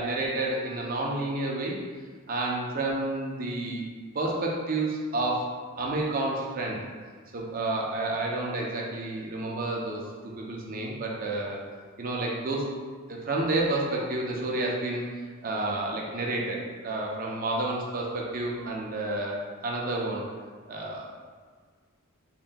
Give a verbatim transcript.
narrated in a non-linear way and from the perspectives of Amir Khan's friend. So uh, I, I don't exactly remember those two people's name, but uh, you know, like those from their perspective, the story has been uh, like narrated uh, from Madhavan's perspective and uh, another one. Uh,